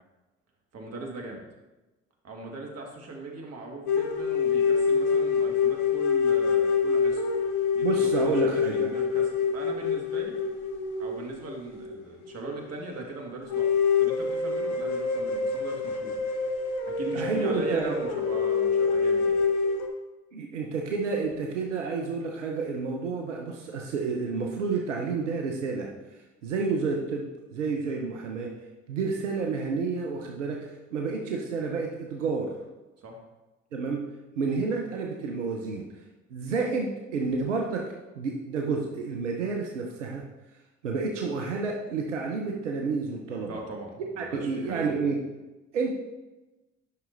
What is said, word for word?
فالمدرس ده جامد، او المدرس ده على السوشيال ميديا معروف جدا وبيكسب مثلا الفونات كل كل حصه. بص هقول لك حاجه، فانا بالنسبه لي او بالنسبه للشباب التانيه ده كده مدرس تحفه. طب انت بتفهم منه؟ لا انا بفهم منه، بس مدرس مشهور اكيد مش هيبقى مش هبقى مش هبقى جامد. انت كده انت كده عايز اقول لك حاجه، الموضوع بقى بص، المفروض التعليم ده رساله زيه زي الطب زيه زي المحاماه، دي رساله مهنيه واخد بالك، ما بقتش رساله، بقت اتجار. صح تمام. من هنا اتقلبت الموازين، زائد ان برضك ده جزء المدارس نفسها ما بقتش مؤهله لتعليم التلاميذ والطلبه. اه طبعا. يعني ايه؟ يعني ايه؟ انت